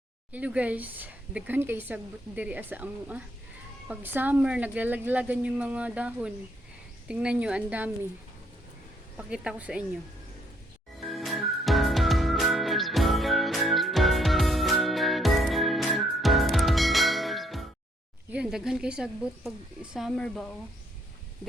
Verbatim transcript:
Hello guys, daghan kay sagbot diri asa amo ah. Pag summer naglalaglagan yung mga dahon. Tingnan nyo, ang dami. Pakita ko sa inyo. Yan, daghan kay sagbot pag summer ba oh.